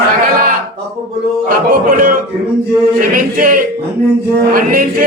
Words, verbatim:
సకల తప్పులు తప్పులు క్షమించి క్షమించి మన్నించి